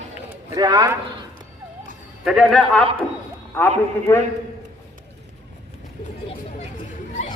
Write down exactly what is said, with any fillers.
रेहान चलिए आप आप ही कीजिए।